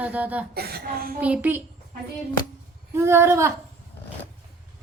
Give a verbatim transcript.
അതാ അതാ P P ഇത് കയറ് വാ.